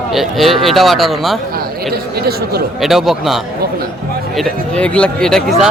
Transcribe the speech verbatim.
এটাও আঠারো না? এটা সতেরো। এটাও বকনা? বকনা। এটা এগুলা এটা কি?